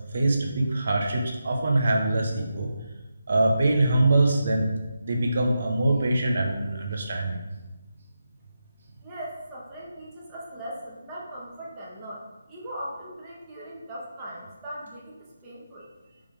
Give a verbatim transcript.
faced big hardships often have less ego. Uh, pain humbles them, they become uh, more patient and understanding. Yes, suffering teaches us lessons that comfort cannot. Ego often breaks during tough times, that breaking is painful.